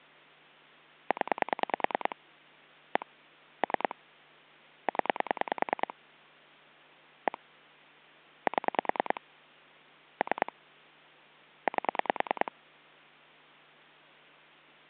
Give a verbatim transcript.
(no speech)